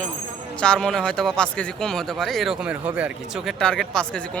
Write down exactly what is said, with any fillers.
চার মনে হয়তো বা পাঁচ কেজি কম হতে পারে, এরকমের হবে আর কি। চোখের টার্গেট পাঁচ কেজি কম